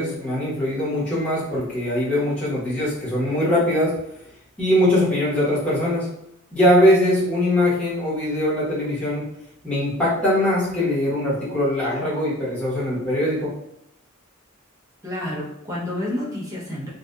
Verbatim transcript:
Me han influido mucho más porque ahí veo muchas noticias que son muy rápidas y muchas opiniones de otras personas. Y a veces una imagen o video en la televisión me impacta más que leer un artículo largo y perezoso en el periódico. Claro, cuando ves noticias en